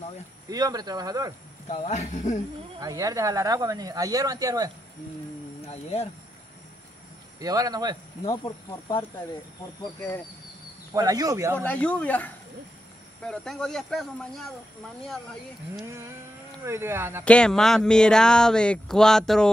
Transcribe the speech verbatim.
Sí, hombre, trabajador. Cabal. Ayer de jalar agua venía. ¿Ayer o antier fue? Mm, ayer. ¿Y ahora no fue? No, por, por parte de... Por, porque... Por, por la lluvia. Por, por la lluvia. Pero tengo diez pesos mañados, mañados allí. Mm, ¿qué más mira de cuatro?